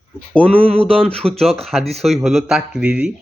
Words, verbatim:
অনুমোদন সূচক হাদীসই হলো তাকরিরি।